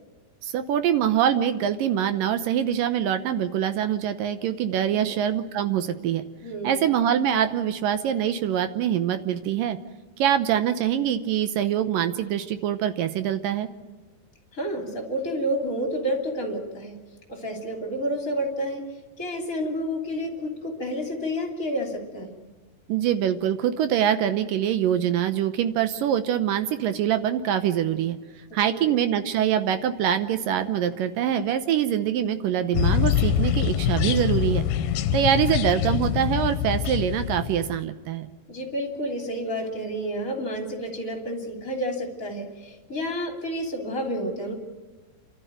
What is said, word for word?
Supportive माहौल में गलती मानना और सही दिशा में लौटना बिल्कुल आसान हो जाता है क्योंकि डर या शर्म कम हो सकती है। ऐसे माहौल में आत्मविश्वास या नई शुरुआत में हिम्मत मिलती है। क्या आप जानना चाहेंगी कि सहयोग मानसिक दृष्टिकोण पर कैसे डलता है? हाँ, सपोर्टिव लोग हों तो डर तो कम लगता है और फैसले पर भी भरोसा बढ़ता है। क्या ऐसे अनुभवों के लिए खुद को पहले से तैयार किया जा सकता है? जी बिल्कुल, खुद को तैयार करने के लिए योजना, जोखिम पर सोच और मानसिक लचीलापन काफ़ी ज़रूरी है। अच्छा। हाइकिंग में नक्शा या बैकअप प्लान के साथ मदद करता है, वैसे ही ज़िंदगी में खुला दिमाग और सीखने की इच्छा भी ज़रूरी है। तैयारी से डर कम होता है और फैसले लेना काफ़ी आसान लगता है। जी बिल्कुल, ये सही बात कह रही हैं आप। मानसिक लचीलापन सीखा जा सकता है या फिर ये स्वभाव में होता है?